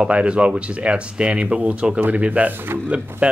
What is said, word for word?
top eight as well, which is outstanding. But we'll talk a little bit about, about